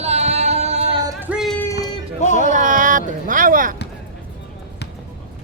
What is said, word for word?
Three, four. Mawa.